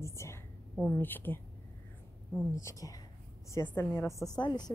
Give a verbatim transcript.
Видите, умнички, умнички. Все остальные рассосались.